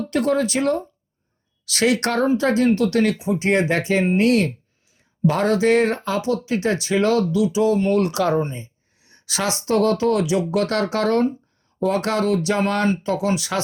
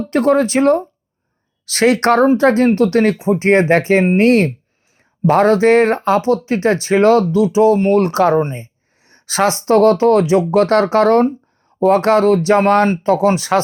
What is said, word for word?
করতে করেছিল সেই কারণটা কিন্তু তিনি খুঁটিয়ে দেখেননি। ভারতের আপত্তিটা ছিল দুটো মূল কারণে, স্বাস্থ্যগত যোগ্যতার কারণ। ওয়াকারুজ্জামান তখন